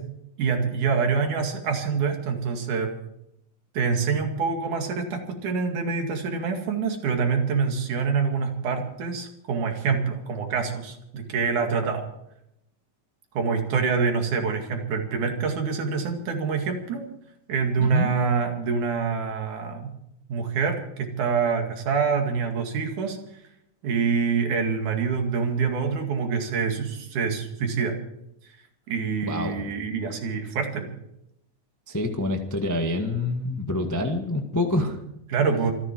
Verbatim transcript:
Y ya lleva varios años haciendo esto, entonces te enseña un poco cómo hacer estas cuestiones de meditación y mindfulness, pero también te menciona en algunas partes como ejemplos, como casos de que él ha tratado. Como historia de, no sé, por ejemplo, el primer caso que se presenta como ejemplo es de Ujú. una, de una mujer que estaba casada, tenía dos hijos y el marido de un día para otro como que se, se suicida. Wow. Y, y así fuerte. Sí, es como una historia bien brutal, un poco. Claro, pues